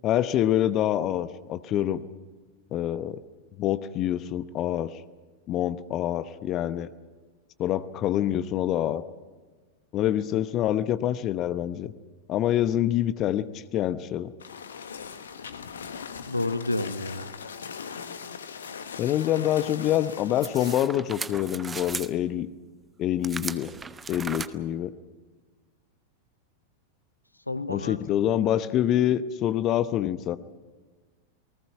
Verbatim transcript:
Her şey böyle daha ağır. Atıyorum e, bot giyiyorsun ağır. Mont ağır. Yani çorap kalın giyiyorsun o da ağır. Bunlar hep insan üstüne ağırlık yapan şeyler bence. Ama yazın giy bir terlik çık yani dışarı. Doğru diyorsun. Ben o yüzden daha çok yaz... Ama ben sonbaharı da çok severim bu arada. Eylül, Eylül gibi. Eylül, Ekim gibi. O Sonbahar. şekilde. O zaman başka bir soru daha sorayım sana.